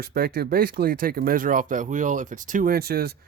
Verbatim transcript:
perspective. Basically, you take a measure off that wheel. If it's two inches,